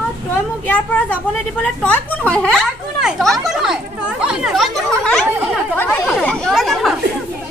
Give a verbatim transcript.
তই মোক ইয়াৰ পৰা যাবলৈ দিবলৈ তই কোন হয় হে? তই কোন হয়? তই কোন হয়? তই কোন হয়?